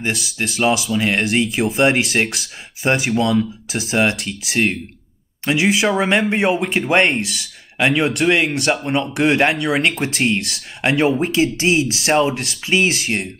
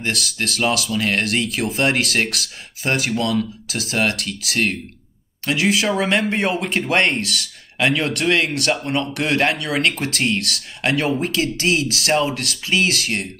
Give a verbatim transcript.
this, this last one here, Ezekiel thirty-six, thirty-one to thirty-two. And you shall remember your wicked ways, and your doings that were not good, and your iniquities, and your wicked deeds shall displease you.